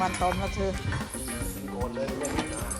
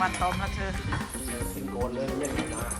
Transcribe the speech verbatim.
วันต้มแล้วเธอ